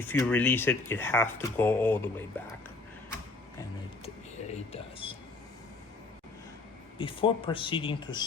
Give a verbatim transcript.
If you release it, it has to go all the way back, and it, it does. Before proceeding to